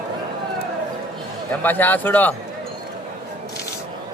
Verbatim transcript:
Yang pasal sudah.